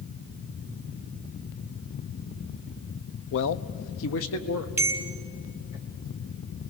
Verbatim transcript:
Well, he wished it worked.